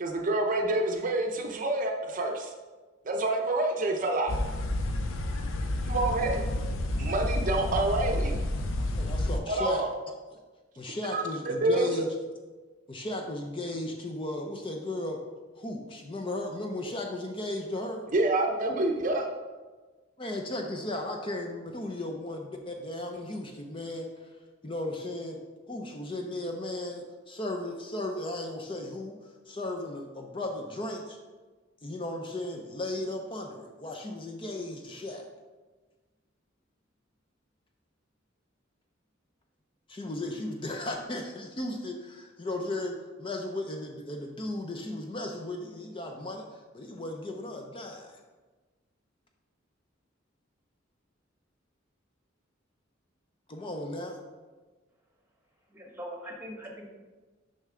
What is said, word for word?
Because the girl Ray J was married to, Floyd at first. That's why Ray J fell out. Come on, man. Money don't align you. That's what Shaq. When Shaq was engaged, when Shaq was engaged to uh, what's that girl? Hoops. Remember her? Remember when Shaq was engaged to her? Yeah, I remember. Yeah. Man, check this out. I came to the studio one day down in Houston, man. You know what I'm saying? Hoops was in there, man, serving, serving. I ain't gonna say who, serving a, a brother drinks. And you know what I'm saying? Laid up under it while she was engaged to Shaq. She was in, she was down in Houston, you know what I'm saying, messing with, and the, and the dude that she was messing with, he got money, but he wasn't giving her a dime. Come on now. Yeah, so I think, I think